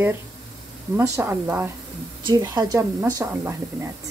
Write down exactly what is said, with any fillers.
ما شاء الله تجي الحاجة ما شاء الله البنات.